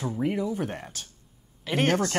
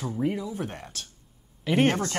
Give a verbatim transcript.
to read over that. It is. Never